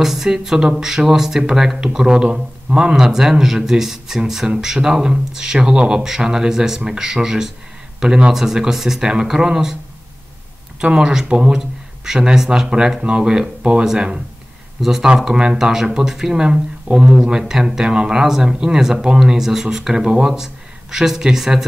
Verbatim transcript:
Co do przyłosty projektu KRODO, mam nadzieję, że dziś ten sen przydali. Szczegółowo przeanalizujemy, co jest płynące z ekosystemu Kronos, co możesz pomóc przenieść nasz projekt na nowy poziom. Zostaw komentarze pod filmem, omówmy ten temat razem i nie zapomnij zasubskrybować wszystkich